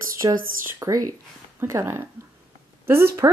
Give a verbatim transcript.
It's just great. Look at it. This is perfect.